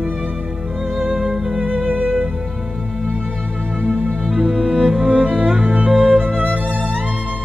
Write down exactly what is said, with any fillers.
(no speech)